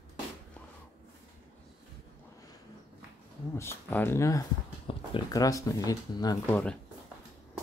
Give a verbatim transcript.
Спальня. Вот прекрасный вид на горы.